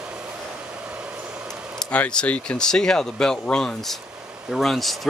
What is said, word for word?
Alright, so you can see how the belt runs. It runs through